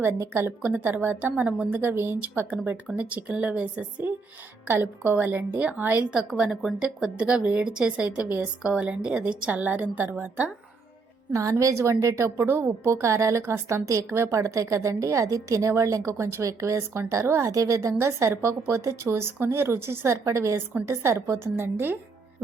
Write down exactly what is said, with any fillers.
ఇవన్నీ కలుపుకున్న తర్వాత మనం ముందుగా వేయించి పక్కన పెట్టుకున్న చికెన్లో వేసేసి కలుపుకోవాలండి. ఆయిల్ తక్కువ అనుకుంటే కొద్దిగా వేడి చేసి అయితే వేసుకోవాలండి. అది చల్లారిన తర్వాత నాన్ వెజ్ వండేటప్పుడు ఉప్పు కారాలు కాస్తంత ఎక్కువే పడతాయి కదండి, అది తినేవాళ్ళు ఇంకా కొంచెం ఎక్కువ వేసుకుంటారు. అదేవిధంగా సరిపోకపోతే చూసుకుని రుచి సరిపడి వేసుకుంటే సరిపోతుందండి.